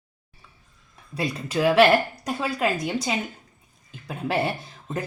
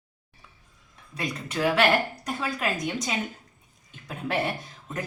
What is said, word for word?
Welcome to our தகவல் களஞ்சியம் channel. இப்போ நம்ம உடல்